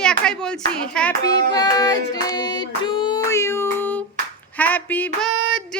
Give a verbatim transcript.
একাই বলছি happy birthday to you, happy birthday